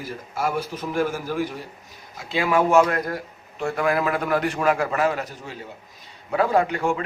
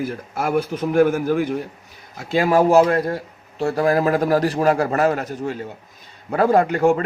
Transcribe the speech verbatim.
આ વસ્તુ સમજાય બધાને જવી જોઈએ. આ કેમ આવું આવે છે તો તમે એના માટે તમને અદિશ ગુણાકાર ભણાવેલા છે, જોઈ લેવા. બરાબર, આટલી ખબર પડી.